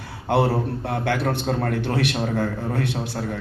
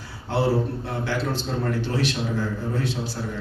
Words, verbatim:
ಅವರು background score ಮಾಡಿದ್ದು ರೋಹಿತ್ ಅವ್ರಿಗೆ ರೋಹಿತ್ ಅವ್ರ ಸರ್ಗಾಗಿ